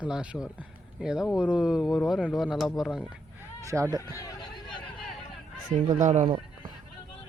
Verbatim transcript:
Last over ஏதோ ஒரு ஒரு ஓவர் ரெண்டு ஓவர் நல்லா போடுறாங்க. ஷார்ட்டு சிங்கிள் தான் ஆடணும்.